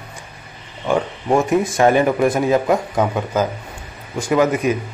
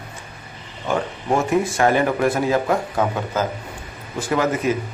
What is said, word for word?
और बहुत ही silent operation ये आपका काम करता है। उसके बाद देखिए